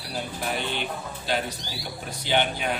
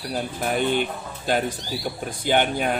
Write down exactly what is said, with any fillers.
dengan baik dari segi kebersihannya,